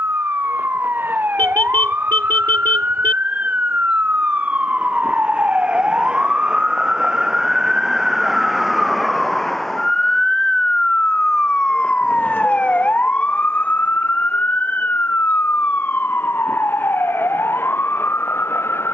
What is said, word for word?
(no speech)